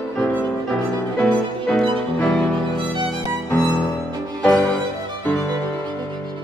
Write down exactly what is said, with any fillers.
(no speech)